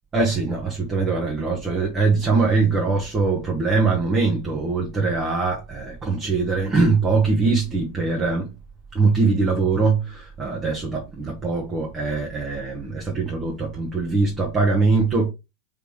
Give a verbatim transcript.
Eh sì, no, assolutamente, guarda, il grosso, è, è, diciamo, è il grosso problema al momento, oltre a eh, concedere pochi visti per eh, motivi di lavoro. Eh, adesso da, da poco è, è- è stato introdotto appunto il visto a pagamento